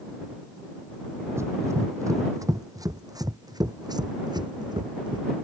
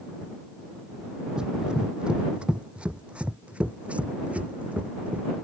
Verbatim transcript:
(no speech)